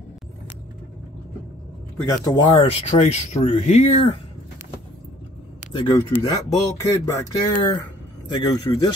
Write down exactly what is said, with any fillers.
We got the wires traced through here. They go through that bulkhead back there. They go through this